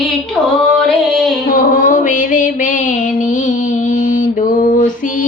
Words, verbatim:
ઠોરે હોવે બેની દોષી